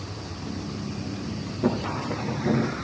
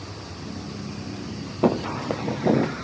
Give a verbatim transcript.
(no speech)